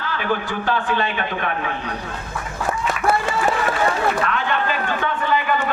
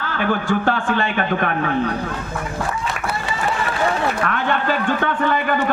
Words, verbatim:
एगो जूता सिलाई का दुकान नहीं है। आज आप एक जूता सिलाई का दुकान